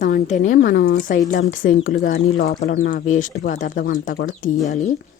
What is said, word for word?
అంటేనే మనం side lumps శంకులు కానీ లోపల ఉన్న వేస్ట్ పదార్థం అంతా కూడా తీయాలి.